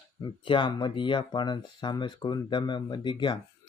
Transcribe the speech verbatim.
ज्यामध्ये या पानांचा समावेश करून दम्यामध्ये घ्या.